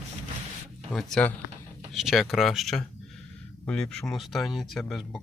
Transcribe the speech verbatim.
Оця ще краще, у ліпшому стані, ця без боку.